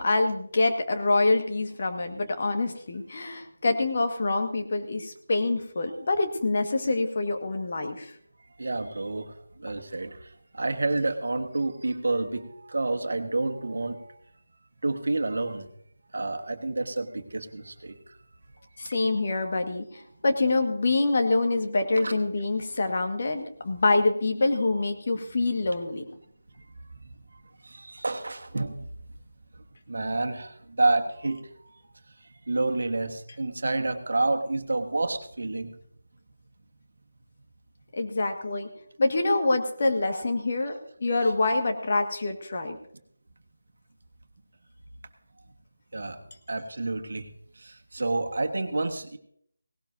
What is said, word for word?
I'll get royalties from it. But honestly, cutting off wrong people is painful, but it's necessary for your own life. Yeah, bro, well said. I held on to people because I don't want to feel alone. Uh, I think that's the biggest mistake. Same here, buddy. But you know, being alone is better than being surrounded by the people who make you feel lonely. Man, that hit. Loneliness inside a crowd is the worst feeling. Exactly. But you know what's the lesson here? Your vibe attracts your tribe. Yeah, absolutely. So I think once